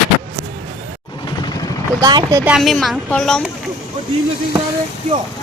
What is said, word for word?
তো গাইস, এতে আমি মাংস লম।